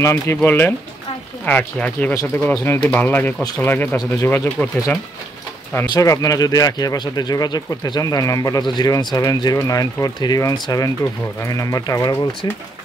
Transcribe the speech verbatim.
নাম কি বললেন? আখি। আখি এবার সাথে কথা শুনে যদি ভালো লাগে, কষ্ট লাগে, তার সাথে যোগাযোগ করতে চান, দর্শক আপনারা যদি আখি এবার সাথে যোগাযোগ করতে চান তার নাম্বারটা হচ্ছে zero one seven zero nine four three one seven two four. আমি নাম্বারটা আবারও বলছি